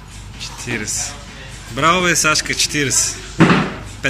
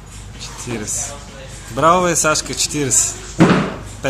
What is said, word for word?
четиридесет. Браво бе, Сашка, четиридесет.